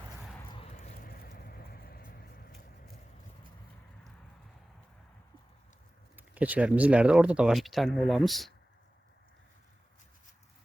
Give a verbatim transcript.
Keçilerimiz ileride. Orada da var bir tane oğlağımız.